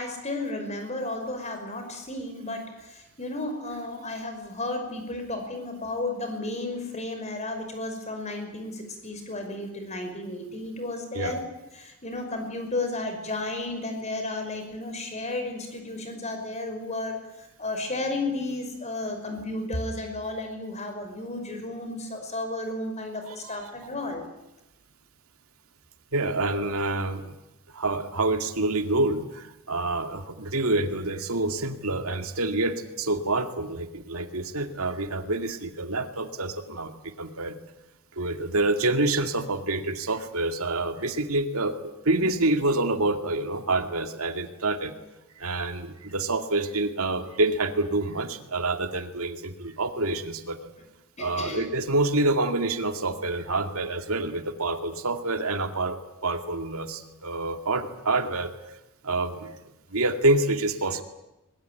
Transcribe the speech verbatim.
I still remember, although I have not seen, but you know, uh, I have heard people talking about the mainframe era, which was from nineteen sixties to I believe till nineteen eighty. It was Yeah. there. You know, computers are giant, and there are like you know shared institutions are there who are uh, sharing these uh, computers and all, and you have a huge room, so- server room kind of a stuff and all. Yeah, and um, how, how it slowly grew, uh, grew into that so simpler and still yet so powerful. Like like you said, uh, we have very sleeker laptops as of now. If we compare to it, there are generations of updated softwares. Uh, basically, uh, previously it was all about uh, you know hardware as it started, and the softwares didn't uh, didn't have to do much uh, rather than doing simple operations, but uh, it is mostly the combination of software and hardware as well, with a powerful software and a power, powerful uh, s- uh, hard, hardware. Uh, we are things which is possible.